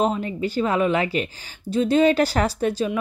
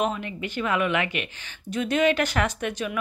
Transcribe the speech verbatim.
অনেক বেশি ভালো লাগে। যদিও এটা স্বাস্থ্যের জন্য